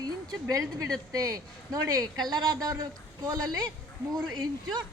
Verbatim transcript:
ಇಂಚು ಬೆಳೆದು ಬಿಡುತ್ತೆ ನೋಡಿ. ಕಲರ್ ಆದವ್ರ ಕೋಲಲ್ಲಿ ಮೂರು ಇಂಚು